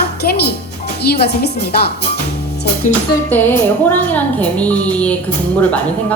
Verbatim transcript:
개미 이유가 재밌습니다. 제가 글 쓸 때 호랑이랑 개미의 그 동물을 많이 생각